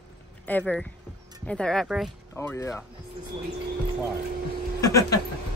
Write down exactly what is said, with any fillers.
ever. Ain't that right, Bray? Oh yeah. This week. Why?